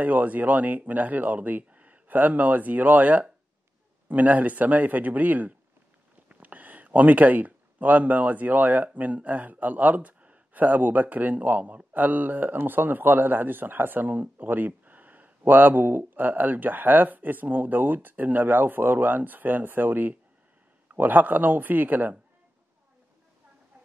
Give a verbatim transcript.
وزيران من أهل الأرض، فأما وزيراي من أهل السماء فجبريل وميكائيل، وأما وزيراي من أهل الأرض فأبو بكر وعمر. المصنف قال هذا حديث حسن غريب. وأبو الجحاف اسمه داود ابن أبي عوف، ويروي عن سفيان الثوري، والحق أنه فيه كلام.